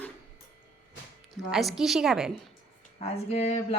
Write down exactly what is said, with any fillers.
আজ কি শিখাবেন? আজকে